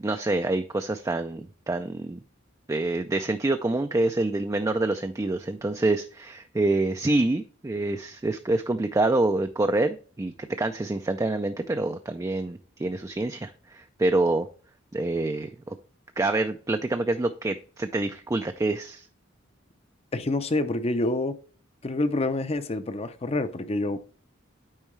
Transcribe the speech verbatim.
no sé, hay cosas tan, tan eh, de sentido común que es el del menor de los sentidos. Entonces, eh, sí, es, es, es complicado correr y que te canses instantáneamente, pero también tiene su ciencia. Pero, eh, o- a ver, platícame qué es lo que se te dificulta, qué es. Es que no sé, porque yo creo que el problema es ese, el problema es correr, porque yo